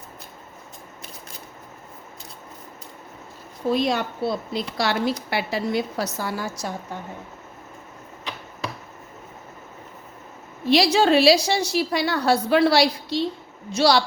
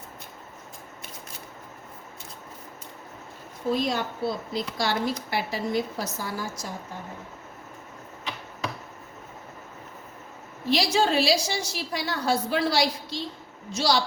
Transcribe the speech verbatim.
कोई आपको अपने कार्मिक पैटर्न में फंसाना चाहता है। ये जो रिलेशनशिप है ना हस्बैंड वाइफ की, जो आप